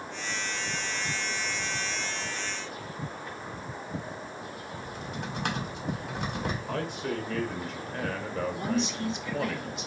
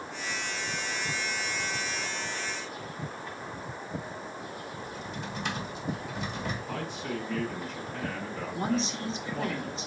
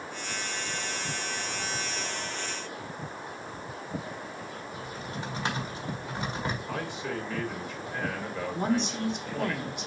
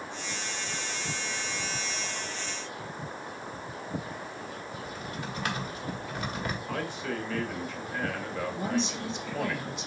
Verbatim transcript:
I'd say made in Japan about Once he's prepared,